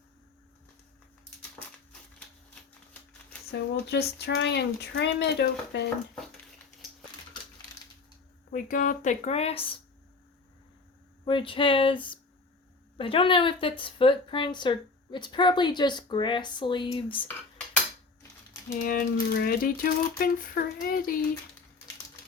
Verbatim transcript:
So we'll just try and trim it open. We got the grass, which has, I don't know if that's footprints or it's probably just grass leaves. And ready to open Freddy.